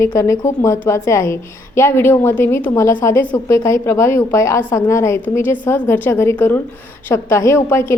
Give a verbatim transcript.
करणे खूप महत्त्वाचे आहे। या व्हिडिओमध्ये मी तुम्हाला साधे सोपे काही प्रभावी उपाय आज सांगणार आहे, तुम्ही जे सहज घरच्या घरी करू शकता। हे उपाय केले